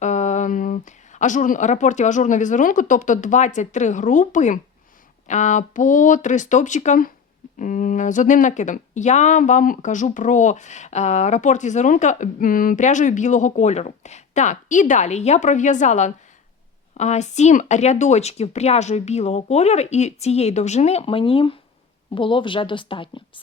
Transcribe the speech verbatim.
ажур, рапортів ажурного візерунку, тобто двадцять три групи по три стовпчика з одним накидом. Я вам кажу про рапорт візерунка пряжею білого кольору. Так, і далі я пров'язала сім рядочків пряжею білого кольору, і цієї довжини мені було вже достатньо. Все.